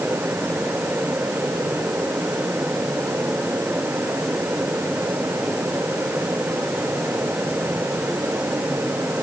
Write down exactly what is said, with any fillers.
(no speech)